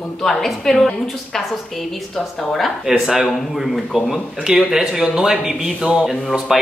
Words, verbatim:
puntuales, pero en muchos casos que he visto hasta ahora es algo muy muy común. Es que yo, de hecho, yo no he vivido en los países